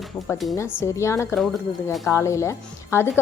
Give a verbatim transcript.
இப்போ பார்த்திங்கன்னா சரியான க்ரௌட் இருந்ததுங்க காலையில். அதுக்கு